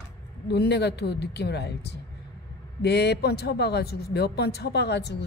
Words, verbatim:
논내가토 느낌을 알지. 몇 번 쳐봐가지고 몇 번 쳐봐가지고